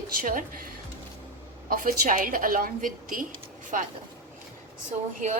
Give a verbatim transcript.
picture of a child along with the father. So here